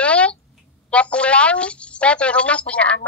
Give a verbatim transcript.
dia pulang, dia di rumah punya anak.